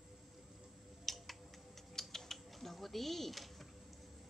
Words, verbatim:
どうでいい